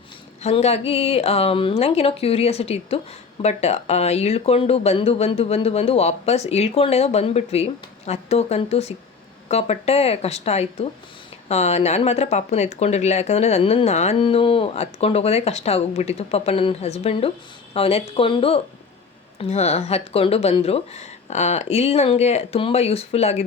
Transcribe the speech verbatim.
ಹಾಗಾಗಿ ನನಗೇನೋ ಕ್ಯೂರಿಯಾಸಿಟಿ ಇತ್ತು. ಬಟ್ ಇಳ್ಕೊಂಡು ಬಂದು ಬಂದು ಬಂದು ಬಂದು ವಾಪಸ್ ಇಳ್ಕೊಂಡೇನೋ ಬಂದುಬಿಟ್ವಿ. ಹತ್ತೋಕ್ಕಂತೂ ಸಿಕ್ಕಾಪಟ್ಟೆ ಕಷ್ಟ ಆಯಿತು. ನಾನು ಮಾತ್ರ ಪಾಪನ ಎತ್ಕೊಂಡಿರಲಿಲ್ಲ, ಯಾಕಂದರೆ ನನ್ನನ್ನು ನಾನು ಹತ್ಕೊಂಡು ಹೋಗೋದೇ ಕಷ್ಟ ಆಗೋಗ್ಬಿಟ್ಟಿತ್ತು. ಪಾಪ ನನ್ನ ಹಸ್ಬೆಂಡು ಅವನ ಎತ್ಕೊಂಡು ಹತ್ಕೊಂಡು ಬಂದರು. ಇಲ್ಲಿ ನನಗೆ ತುಂಬ ಯೂಸ್ಫುಲ್ ಆಗಿದೆ